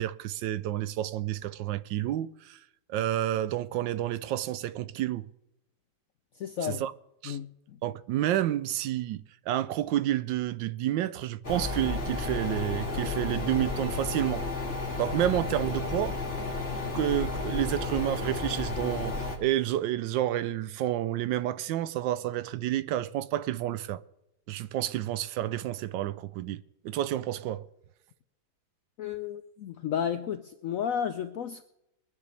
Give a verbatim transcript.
dire que c'est dans les soixante-dix quatre-vingts kilos. Euh, donc, on est dans les trois cent cinquante kilos. C'est C'est ça, ça? oui. Mm. Donc, même si un crocodile de, de dix mètres, je pense que- qu'il fait les, qu'il fait les deux mille tonnes facilement. Donc, même en termes de poids, que, que les êtres humains réfléchissent dans, et ils, ils- genre, ils font les mêmes actions, ça va, ça va être délicat. Je pense pas qu'ils vont le faire. Je pense qu'ils vont se faire défoncer par le crocodile. Et toi, tu en penses quoi? Hmm. Bah écoute, moi je pense.